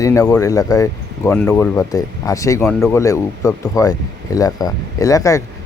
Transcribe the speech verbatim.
শ্রীনগর এলাকায় গণ্ডগোল বাধে আর সেই গণ্ডগোলে উত্তপ্ত হয় এলাকা এলাকায়